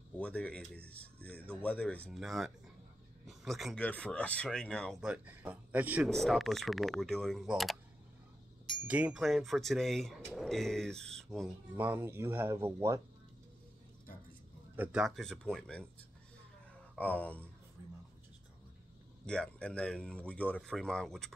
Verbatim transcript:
Weather it is the weather is not looking good for us right now, but uh, that shouldn't stop us from what we're doing. Well, game plan for today is, well, Mom, you have a what? A doctor's appointment. Um, Fremont, which is covered. Yeah, and then we go to Fremont, which